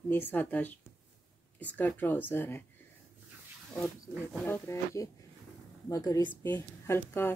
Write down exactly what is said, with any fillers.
ये सात आठ इसका ट्राउज़र है और लग रहा है ये, मगर इसमें हल्का